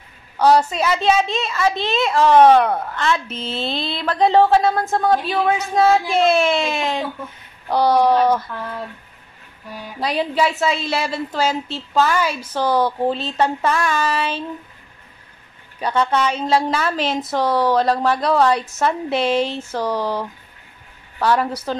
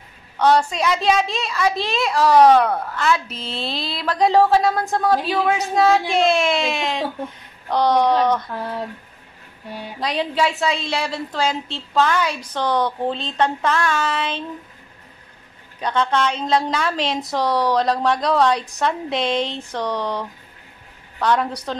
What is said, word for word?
Uh, si Adi, Adi, Adi, oh, Adi, mag-hello ka naman sa mga viewers natin. Oh, ngayon guys ay eleven twenty-five, so kulitan time. Kakakain lang namin, so walang magawa, it's Sunday, so parang gusto na